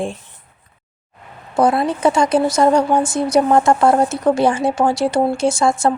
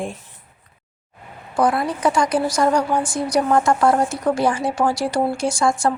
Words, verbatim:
पौराणिक कथा के अनुसार भगवान शिव जब माता पार्वती को ब्याहने पहुंचे तो उनके साथ